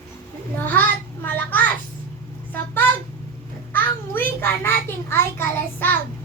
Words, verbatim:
lahat malakas, sapag ang wika natin ay kalasag.